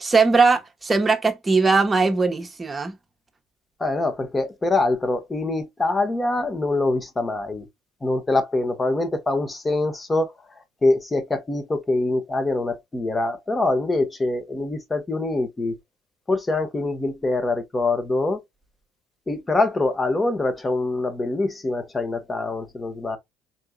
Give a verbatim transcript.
Sembra, sembra cattiva, ma è buonissima. Eh no, perché peraltro in Italia non l'ho vista mai, non te la penno, probabilmente fa un senso che si è capito che in Italia non attira, però invece negli Stati Uniti, forse anche in Inghilterra ricordo, e peraltro a Londra c'è una bellissima Chinatown, se non sbaglio.